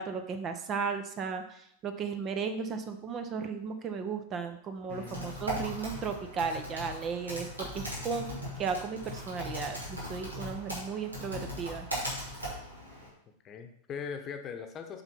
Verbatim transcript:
lo que es la salsa, lo que es el merengue, o sea, son como esos ritmos que me gustan, como los famosos ritmos tropicales, ya alegres, porque es con, que va con mi personalidad. Yo soy una mujer muy extrovertida. Ok. Fí- Fíjate, las salsas